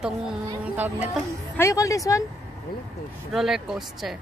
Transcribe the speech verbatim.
Itong tawag nito. How you call this one? Roller coaster. Roller coaster.